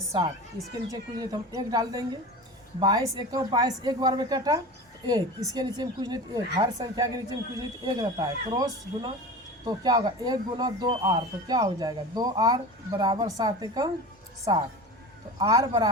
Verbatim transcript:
साठ, इसके नीचे कुछ नहीं तो हम एक डाल देंगे। बाईस एक बाईस एक बार में कटा एक, इसके नीचे में कुछ नहीं तो एक, हर संख्या के नीचे में कुछ नहीं तो एक रहता है। क्रॉस गुना तो क्या होगा एक गुना दो आर, तो क्या हो जाएगा दो आर बराबर सात एकम सात, तो आर बराबर